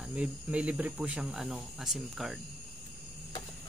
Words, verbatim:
May, may libre po siyang ano, SIM card.